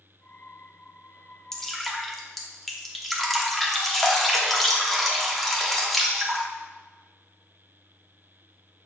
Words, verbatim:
(no speech)